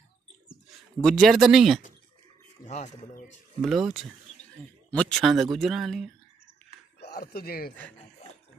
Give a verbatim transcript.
गुज्जर तो नहीं है? हाँ तो बलोच बलोच मुच्छां दा गुजरां वाली।